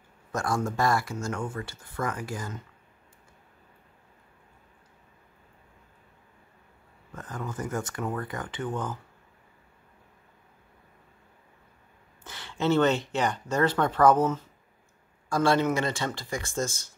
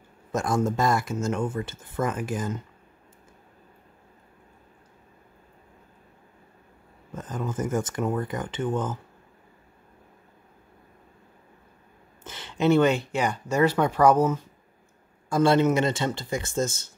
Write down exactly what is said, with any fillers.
but on the back and then over to the front again. But I don't think that's going to work out too well. Anyway, yeah, there's my problem. I'm not even going to attempt to fix this.